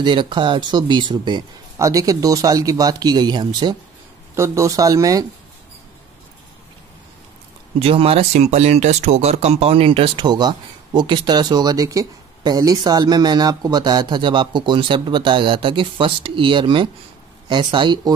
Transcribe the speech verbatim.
दे रखा है आठ सौ बीस रुपये। अब देखिए दो साल की बात की गई है हमसे, तो दो साल में जो हमारा सिंपल इंटरेस्ट होगा और कंपाउंड इंटरेस्ट होगा वो किस तरह से होगा। देखिए पहली साल में मैंने आपको बताया था, जब आपको कॉन्सेप्ट बताया गया था कि फर्स्ट ईयर में एसआई और